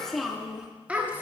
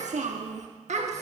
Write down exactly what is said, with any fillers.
ten. Up